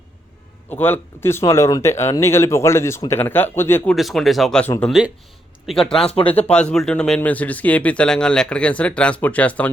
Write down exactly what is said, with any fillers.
ఒకవేళ తీసుకున్న వాళ్ళు ఎవరు ఉంటే అన్నీ కలిపి ఒకళ్ళే తీసుకుంటే కనుక కొద్దిగా ఎక్కువ డిస్కౌంట్ వేసే అవకాశం ఉంటుంది. ఇక ట్రాన్స్పోర్ట్ అయితే పాసిబిలిటీ ఉన్న మెయిన్ మెయిన్ సిటీస్కి ఏపీ తెలంగాణలో ఎక్కడికైనా సరే ట్రాన్స్పోర్ట్ చేస్తాం